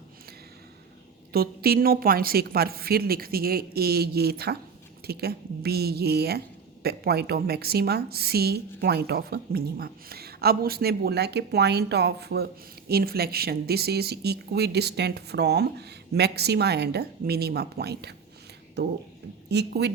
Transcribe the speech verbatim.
तो तीनों पॉइंट्स एक बार फिर लिख दिए। ए ये था, ठीक है, बी ये है point of maxima, C point of minima. अब उसने बोला कि point of inflection this is equi distant from maxima and minima point. तो इक्वी